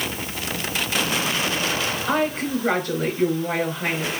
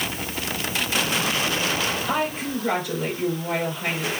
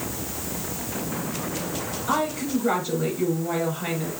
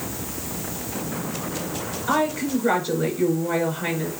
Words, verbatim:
I congratulate your Royal Highness